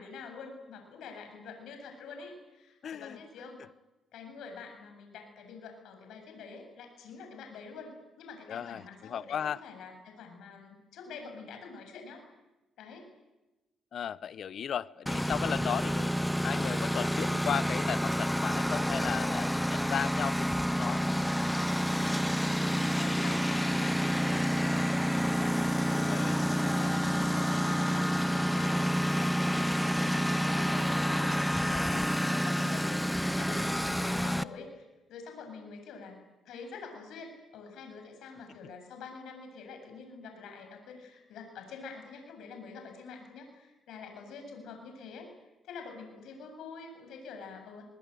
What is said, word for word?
thế nào luôn, mà cũng để lại bình luận như thật luôn ấy. Rồi bạn biết gì không? Cái người bạn mà mình đặt cái bình luận ở cái bài viết đấy ấy, lại chính là cái bạn đấy luôn. Nhưng mà cái tài khoản Rồi, mạng xã trùng hội hợp đấy quá không ha. phải là tài khoản mà trước đây bọn mình đã từng nói chuyện nhá. Đấy. Ờ, vậy hiểu ý rồi. Vậy thì sau cái lần đó thì hai người có trò chuyện qua cái tài khoản thật của bạn hay không? Hay là là nhận ra nhau khi nói? Rồi ấy, rồi xong bọn mình mới, kiểu là, thấy rất là có duyên. Ừ, hai đứa tại sao mà, kiểu là, sau bao nhiêu năm như thế lại tự nhiên gặp lại à, quên, gặp ở trên mạng thôi nhá, lúc đấy là mới gặp ở trên mạng thôi nhá, là lại có duyên trùng hợp như thế ấy. Thế là bọn mình cũng thấy vui vui, cũng thấy, kiểu là, ờ